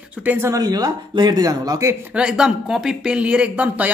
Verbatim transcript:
So tension नलिनु होला, ल हेर्दै जानु होला। ओके, र एकदम कपी पेन लिएर एकदम तयार